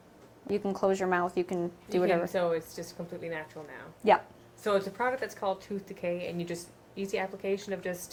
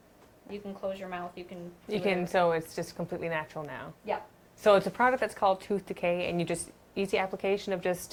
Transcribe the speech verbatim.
You can close your mouth. You can do you whatever. Can, so it's just completely natural now. Yeah. So it's a product that's called Tooth Decay, and you just easy application of just